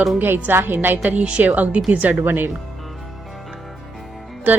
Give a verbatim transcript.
करून घ्यायचा आहे, नाहीतर ही शेव अगदी भिजट बनेल. तर